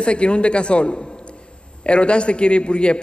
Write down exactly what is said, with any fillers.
Θα κινούνται καθόλου. Ερωτάστε, κύριε Υπουργέ,